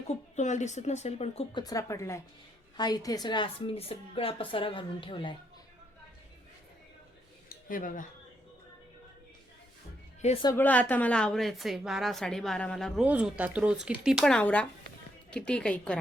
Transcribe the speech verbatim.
खूप तुम्हाला दिसत नसेल पण खूप कचरा पडलाय. हा इथे सगळा आसमीने सगळा पसारा घालून ठेवलाय. हे बघा, हे सगळं आता मला आवरायचंय. बारा साडेबारा मला रोज होतात, रोज किती पण आवरा, किती काही करा.